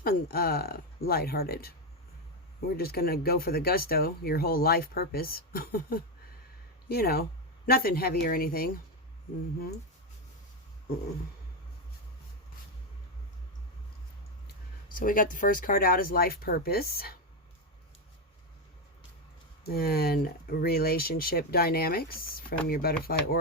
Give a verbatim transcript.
uh, lighthearted. We're just going to go for the gusto, your whole life purpose. You know, nothing heavy or anything. Mm-hmm. Mm-mm. So we got the first card out as life purpose. And relationship dynamics from your butterfly oracle.